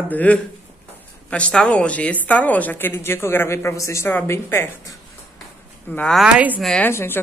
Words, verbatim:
Mas tá longe, esse tá longe. Aquele dia que eu gravei pra vocês estava bem perto. Mas, né, a gente já